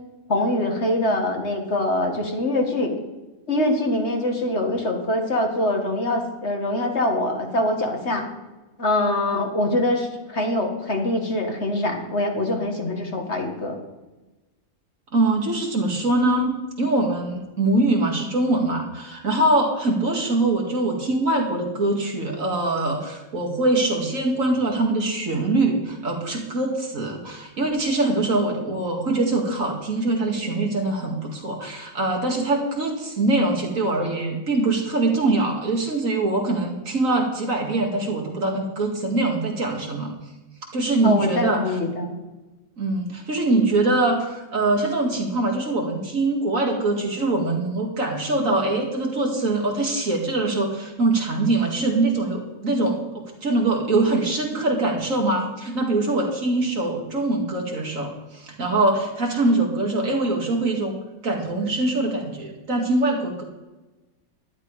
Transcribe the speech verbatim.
红与黑的那个就是音乐剧，音乐剧里面就是有一首歌叫做《荣耀》，呃，荣耀在我在我脚下。嗯，我觉得是很有很励志，很燃，我也我就很喜欢这首法语歌。嗯，就是怎么说呢？因为我们母语嘛是中文嘛，然后很多时候我就我听外国的歌曲，呃，我会首先关注到他们的旋律，而不是歌词，因为其实很多时候我我会觉得这首歌好听，是因为它的旋律真的很不错，呃，但是它歌词内容其实对我而言并不是特别重要，甚至于我可能听了几百遍，但是我都不知道那个歌词内容在讲什么。就是哦，你我赞觉得，同你的。嗯，就是你觉得，呃，像这种情况吧，就是我们听国外的歌曲，就是我们能够感受到，哎，这个作词人哦，他写这个的时候那种场景嘛，其实那种有那种就能够有很深刻的感受吗？那比如说我听一首中文歌曲的时候，然后他唱那首歌的时候，哎，我有时候会有一种感同身受的感觉，但听外国歌。